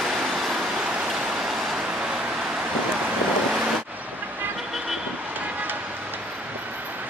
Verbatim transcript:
(no speech)